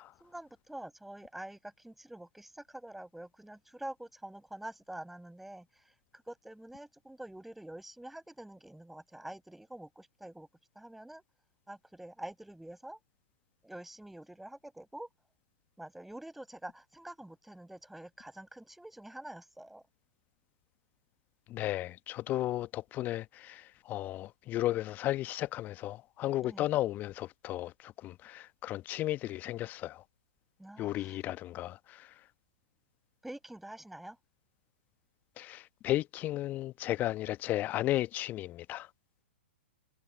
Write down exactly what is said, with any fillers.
순간부터 저희 아이가 김치를 먹기 시작하더라고요. 그냥 주라고 저는 권하지도 않았는데 그것 때문에 조금 더 요리를 열심히 하게 되는 게 있는 것 같아요. 아이들이 이거 먹고 싶다 이거 먹고 싶다 하면은 아 그래 아이들을 위해서 열심히 요리를 하게 되고 맞아요. 요리도 제가 생각은 못했는데 저의 가장 큰 취미 중에 하나였어요. 네, 저도 덕분에 어, 유럽에서 살기 시작하면서 한국을 네. 떠나오면서부터 조금 그런 취미들이 생겼어요. 아, 요리라든가 베이킹도 하시나요? 베이킹은 제가 아니라 제 아내의 취미입니다.